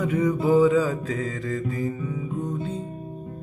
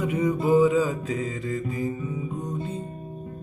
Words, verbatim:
বরাতের দিনগুলি